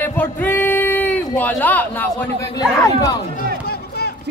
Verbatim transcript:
For three, wala. Nakuha ni Pegler ang rebound.